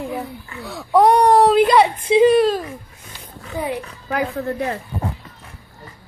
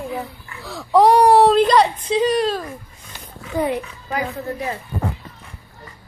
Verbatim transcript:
There you go. Oh, we got two. Right, right for the death.